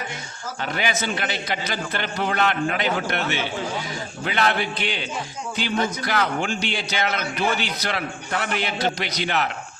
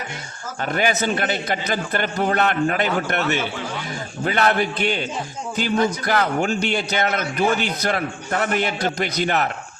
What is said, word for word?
Ration கடை கட்டட திறப்பு விழா நடைபெற்றது. விழாவுக்கு திமுக ஒன்றிய செயலாளர் ஜோதீஸ்வரன் தலைமையேற்று பேசினார்.